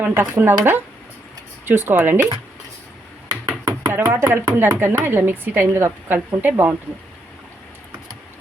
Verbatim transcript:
ఏమైనా తక్కువ ఉన్నా కూడా చూసుకోవాలండి. తర్వాత కలుపుకున్న దానికన్నా ఇలా మిక్సీ టైంలో కలుపుకుంటే బాగుంటుంది.